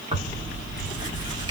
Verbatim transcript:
(no speech)